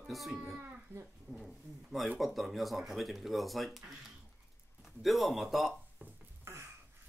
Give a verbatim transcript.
安いね。ね、うん、まあよかったら皆さん食べてみてください。ではまた。